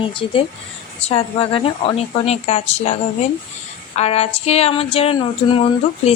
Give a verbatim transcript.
নিজেদের ছাদ বাগানে অনেক অনেক গাছ লাগাবেন। আর আজকে আমার যারা নতুন বন্ধু প্লিজ